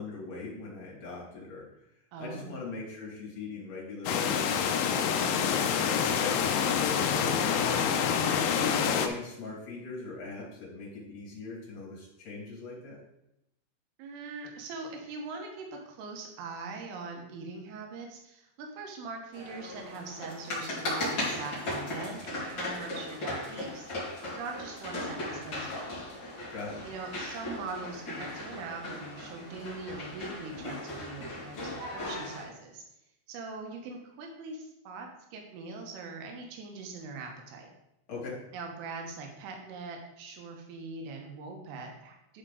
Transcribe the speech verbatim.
underweight when I adopted her. Um, I just want to make sure she's eating regularly. Smart feeders or apps that make it easier to notice changes like that? Mm, so, if you want to keep a close eye on eating habits, look for smart feeders that have sensors to track exact content and how much your dog eats, not just what seconds they swallow. Got it. You know, some models even tune out and show daily or weekly trends in food types and portion sizes. So you can quickly spot skip meals or any changes in her appetite. Okay. Now, brands like PetNet, SureFeed, and WoPet